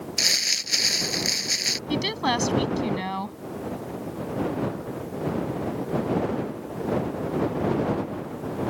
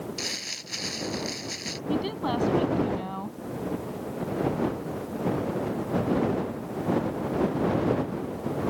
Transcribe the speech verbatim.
He did last week, you know.